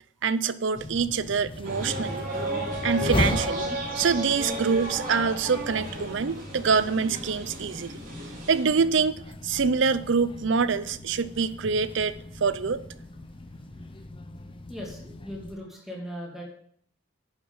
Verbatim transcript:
and support each other emotionally and financially. So these groups also connect women to government schemes easily. Like, do you think similar group models should be created for youth? Yes, youth groups can uh, guide